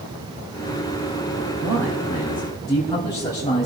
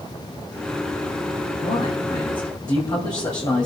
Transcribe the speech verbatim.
Why, Mint, do you publish such lies